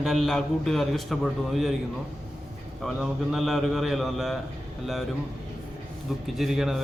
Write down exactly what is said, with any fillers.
എൻ്റെ എല്ലാ കൂട്ടുകാർക്കും ഇഷ്ടപ്പെട്ടു എന്ന് വിചാരിക്കുന്നു. അതുപോലെ നമുക്ക് ഇന്ന് എല്ലാവർക്കും അറിയാലോ, നല്ല എല്ലാവരും ദുഃഖിച്ചിരിക്കണം.